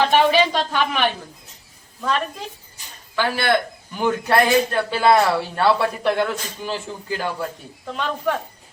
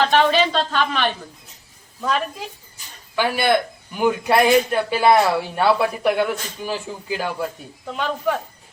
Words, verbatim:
પટાવડે તો થાપ મારી મને મારતી પણ મૂર્ખા હે પેલા ઇના પરથી તગારો છૂટનો શું કેડા પરથી તમાર ઉપર